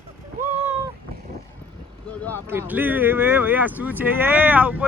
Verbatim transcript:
કેટલી ભાઈ આ શું છે એ